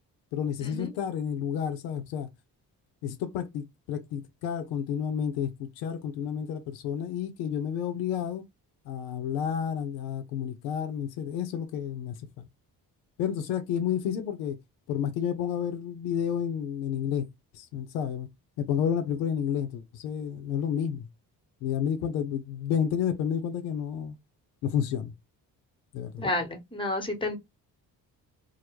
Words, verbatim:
pero necesito Ujú. estar en el lugar, ¿sabes? O sea, necesito practi- practicar continuamente, escuchar continuamente a la persona y que yo me vea obligado a hablar, a, a comunicarme, etcétera. Eso es lo que me hace falta. Pero entonces aquí es muy difícil porque por más que yo me ponga a ver un video en, en inglés, ¿sabes? Me pongo a ver una película en inglés, entonces no es lo mismo. Y ya me di cuenta, veinte años después me di cuenta que no, no funciona, de verdad. Dale, no, sí te,